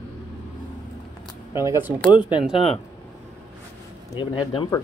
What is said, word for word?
Finally got some clothespins, huh? We haven't had them for